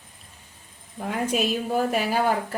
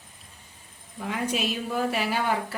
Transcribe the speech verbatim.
അങ്ങനെ ചെയ്യുമ്പോൾ തേങ്ങ വറുക്കാൻ